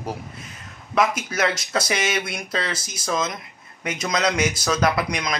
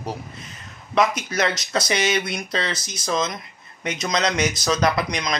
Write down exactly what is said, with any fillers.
Bakit large? Kasi winter season, medyo malamig, so dapat may mga